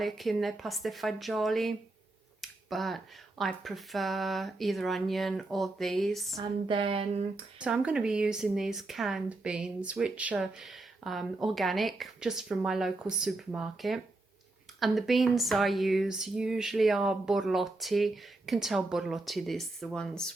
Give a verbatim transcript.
in their pasta fagioli, but I prefer either onion or these. And then, so I'm going to be using these canned beans, which are um, organic, just from my local supermarket. And the beans I use usually are borlotti. You can tell borlotti, these are the ones